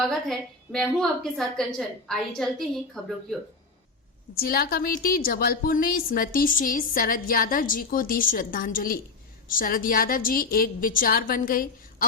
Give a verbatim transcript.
स्वागत है, मैं हूं आपके साथ कंचन। आइए चलते हैं खबरों की ओर। जिला कमेटी जबलपुर ने स्मृति श्री शरद यादव जी को दी श्रद्धांजलि। शरद यादव जी एक विचार बन गए।